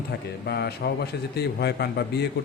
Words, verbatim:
থাকে বা সহবাসে যেতেই ভয় পান বা বিয়ে